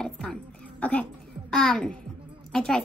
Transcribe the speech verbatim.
but it's gone. Okay, um, it drives